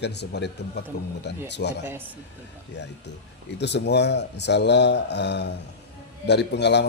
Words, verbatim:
kan sebagai tempat Tem- pemungutan ya, suara. T P S, itu, Pak. Ya itu, itu semua insya Allah uh, dari pengalaman